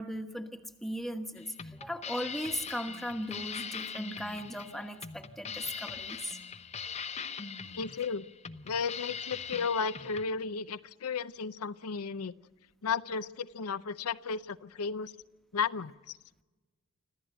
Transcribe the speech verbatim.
food experiences have always come from those different kinds of unexpected discoveries. Me too. It makes you feel like you're really experiencing something unique, not just ticking off a checklist of famous landmarks.